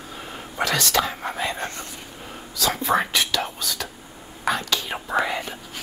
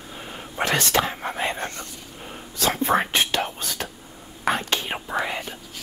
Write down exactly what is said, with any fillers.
But this time I'm having some French toast on keto bread.